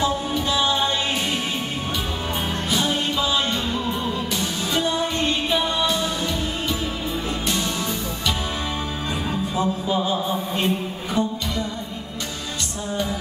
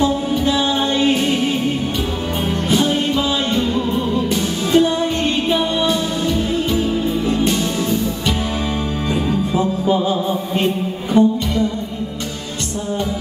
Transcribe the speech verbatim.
ความเห็นของใคร